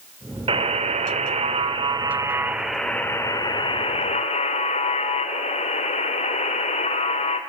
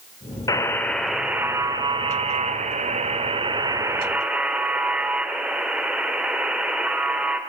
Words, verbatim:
(no speech)